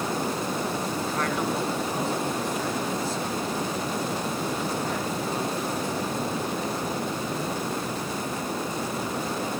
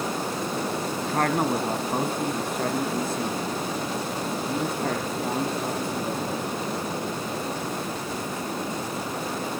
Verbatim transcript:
Card number one, hosting the struggle for safety. This card is one.